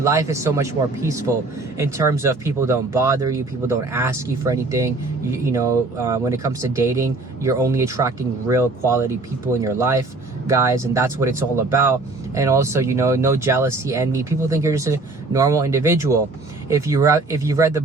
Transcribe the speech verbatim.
Life is so much more peaceful in terms of people don't bother you, people don't ask you for anything. You, you know, uh, when it comes to dating, you're only attracting real quality people in your life, guys, and that's what it's all about. And also, you know, no jealousy, envy. People think you're just a normal individual. If you re- if you read the